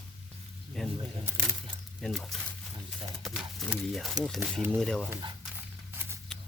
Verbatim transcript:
เห็นไหมเห็นไหมนี่ดีอ่ะโอ้เป็นฝีมือเดียวอ่ะ